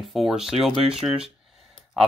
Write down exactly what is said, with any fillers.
four seal boosters.